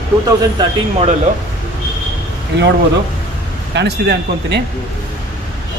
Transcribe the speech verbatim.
Two thousand thirteen ಮಾಡಲು ಇಲ್ಲಿ ನೋಡ್ಬೋದು, ಕಾಣಿಸ್ತಿದೆ ಅನ್ಕೊತೀನಿ.